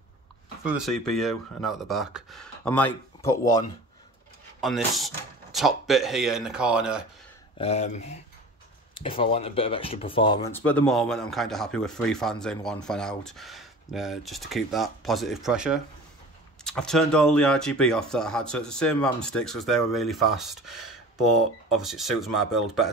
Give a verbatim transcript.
through the C P U and out the back. I might put one on this top bit here in the corner um, if I want a bit of extra performance, but at the moment I'm kind of happy with three fans in, one fan out, uh, just to keep that positive pressure. I've turned all the R G B off that I had, so it's the same RAM sticks because they were really fast, but obviously it suits my build better